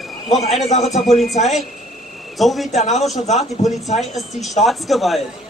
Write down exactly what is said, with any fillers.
Noch eine Sache zur Polizei. So wie der Name schon sagt, die Polizei ist die Staatsgewalt.